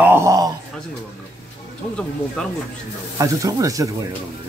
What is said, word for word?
아. 사신 거 같나? 청국장 못 먹으면 다른 거 주신다고. 아, 저 청국장 진짜 좋아해요, 여러분들.